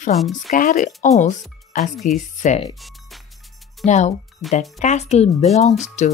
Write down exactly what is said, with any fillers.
from scary Oz, as he said. Now the castle belongs to